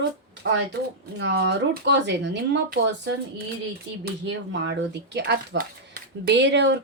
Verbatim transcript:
ಇದು root cause ಏನು, ನಿಮ್ಮ ಪರ್ಸನ್ ಈ ರೀತಿ ಬಿಹೇವ್ ಮಾಡೋದಕ್ಕೆ ಅಥವಾ ಬೇರೆಯವ್ರ